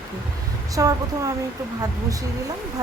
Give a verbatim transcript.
সবার প্রথমে আমি একটু ভাত বসিয়ে দিলাম।